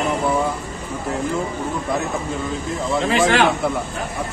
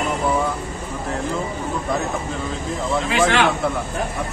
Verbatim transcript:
ಮನೋಭಾವ ಮತ್ತೆ ಎಲ್ಲೂ ಹುಡುಗರು ದಾರಿ ತಪ್ಪದಿರೋ ರೀತಿ ಅವಾಗ ಅಂತಲ್ಲ